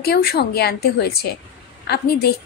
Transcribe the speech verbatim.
কেউ সঙ্গে আনতে হয়েছে। আপনি দেখ